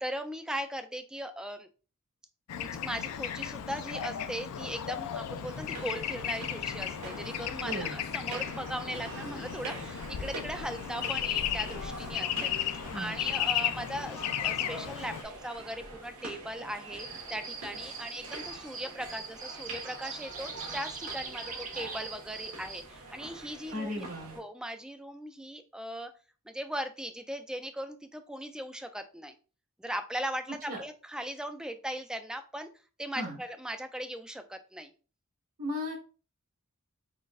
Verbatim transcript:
तर मी काय करते, की अ, जी माझी खुर्ची सुद्धा जी असते, ती एकदम आपण बोलतो ना, ती गोल फिरणारी खुर्ची असते. जेणेकरून मला हं. समोरच बघावं नाही लागणार. मला थोडं इकडे-तिकडे हलता पण येईल त्या दृष्टीने असते. हं. आणि अ, माझा अ, स्पेशल लॅपटॉपचा वगैरे पूर्ण टेबल आहे त्या ठिकाणी आणि एकदम तो सूर्यप्रकाश जसा सूर्यप्रकाश येतो त्याच ठिकाणी माझा तो टेबल वगैरे आहे. आणि ही जी अरे रूम वाह! हो, माझी रूम ही अ, म्हणजे वरती जिथे जेणेकरून तिथं कोणीच येऊ शकत नाही. जर आपल्याला वाटलं तर अच्छा. आपल्याला खाली जाऊन भेटता येईल त्यांना, पण ते हां. माझ्याकडे माझ्याकडे येऊ शकत नाही. मग